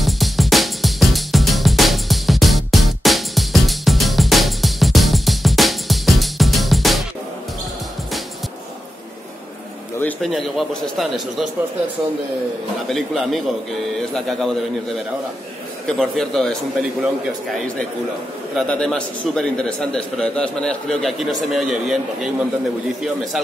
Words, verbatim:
¿Lo veis, Peña? Qué guapos están. Esos dos pósters son de la película Amigo, que es la que acabo de venir de ver ahora. Que, por cierto, es un peliculón que os caéis de culo. Trata temas súper interesantes, pero de todas maneras creo que aquí no se me oye bien porque hay un montón de bullicio. Me salgo